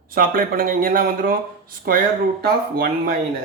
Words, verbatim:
So apply பண்ணுங்கள். இங்கே என்ன வந்துடும், square root of one minus